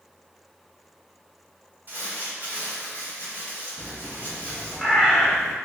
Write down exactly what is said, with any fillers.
(no speech)